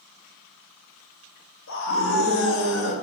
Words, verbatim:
(no speech)